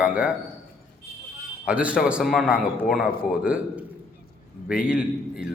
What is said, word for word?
நாங்கள் அதிர்ஷ்டவசமாக நாங்கள் போன போது வெயில் இல்லை.